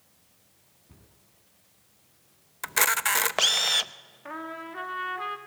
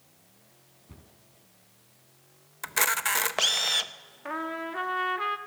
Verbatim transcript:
(no speech)